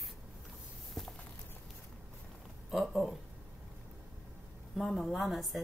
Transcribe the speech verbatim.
Uh-oh. Mama Llama says